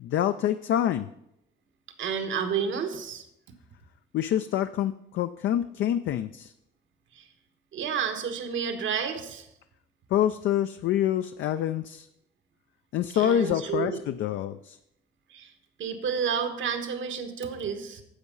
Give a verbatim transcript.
They'll take time. And awareness? We should start com- co- com- campaigns, Yeah, social media drives posters, reels, events, and stories and of stories. rescue dogs. People love transformation stories.